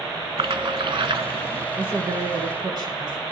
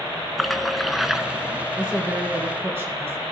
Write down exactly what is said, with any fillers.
This is a very other question.